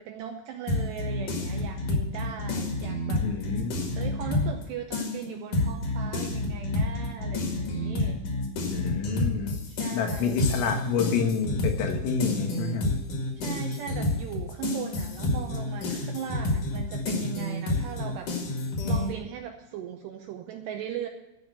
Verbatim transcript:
เป็นนกจังเลยอะไรอย่างเงี้ยอยากบินได้อยากแบบเอ้ยความรู้สึกฟิลตอนบินอยู่บนท้องฟ้าเป็นยังไงนะอะไรอย่างนี้แบบมีอิสระบัวบินไปแต่ละที่อย่างนี้ใช่ไหมครับใช่ใช่แบบอยู่ข้างบนอ่ะแล้วมองลงมาที่ข้างล่างอ่ะมันจะเป็นยังไงนะถ้าเราแบบลองบินให้แบบสูงสูงสูงขึ้นไปเรื่อย